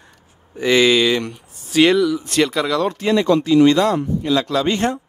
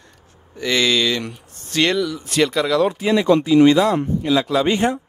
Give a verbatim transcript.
Eh, si, el, si el cargador tiene continuidad en la clavija,